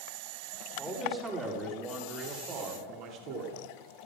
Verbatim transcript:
All this, however, is wandering afar from my story.